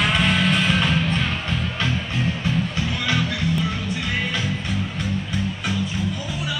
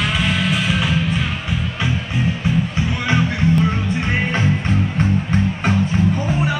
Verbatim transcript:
(no speech)